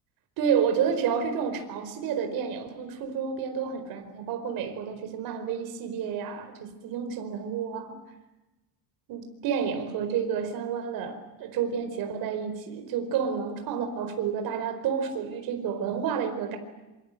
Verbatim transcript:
对，我觉得只要是这种长系列的电影，他们出周边都很赚钱，包括美国的这些漫威系列呀，这些英雄人物啊，嗯，电影和这个相关的呃周边结合在一起，就更能创造出一个大家都属于这个文化的一个感觉。